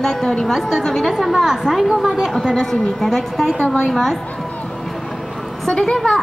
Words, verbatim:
なっております。どうぞ皆様最後までお楽しみいただきたいと思います。それでは